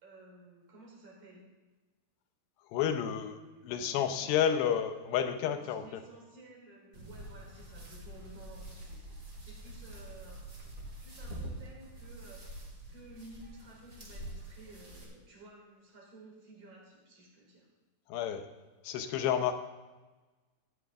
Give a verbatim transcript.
euh, comment ça s'appelle? Oui, le, l'essentiel, euh, ouais, le caractère, ok. L'essentiel, le- ouais, voilà, c'est ça, le temps, le temps long, c'est c'est plus, euh, plus un concept que, euh, que une illustration qui va illustrer, euh, tu vois, une illustration figurative, si je peux dire. Ouais, c'est ce que j'ai remarqué.